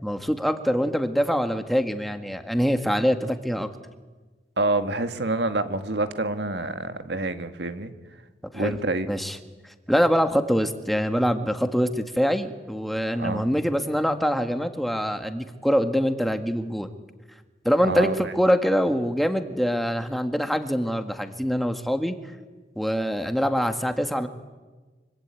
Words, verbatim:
مبسوط اكتر وانت بتدافع ولا بتهاجم؟ يعني انهي فعاليه بتاعتك فيها اكتر؟ اه بحس ان انا لا مبسوط اكتر وانا بهاجم، فاهمني؟ طب حلو. وانت ايه؟ ماشي. لا انا بلعب خط وسط، يعني بلعب خط وسط دفاعي، وانا اه. مهمتي بس ان انا اقطع الهجمات واديك الكرة قدام، انت اللي هتجيب الجون. طالما انت ليك اه في فاهم. الكورة كده وجامد، آه، احنا عندنا حجز النهارده، حاجزين انا واصحابي، ونلعب على الساعة تسعة